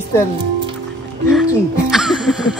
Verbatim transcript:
真，一斤。